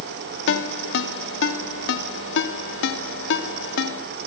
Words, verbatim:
(no speech)